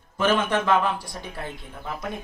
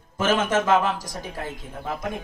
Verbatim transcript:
बरं म्हणतात बाबा आमच्यासाठी काय केलं. बापाने